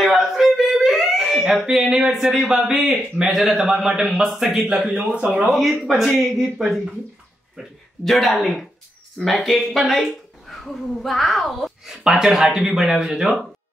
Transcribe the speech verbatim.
Happy anniversary ભાભી. મેં જરા તમારા માટે મસ્ત ગીત લખ્યું છે, સંભળાવો. ગીત પછી ગીત પછી જો ડાર્લિંગ મેં કેક બનાવી. વાવ. પાછળ હાર્ટ બી બનાવ્યું છે જો.